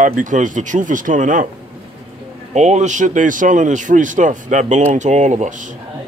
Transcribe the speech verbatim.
Because the truth is coming out. All the shit they selling is free stuff that belong to all of us.